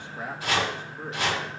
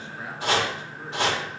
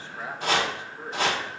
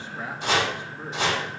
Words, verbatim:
Scrap first.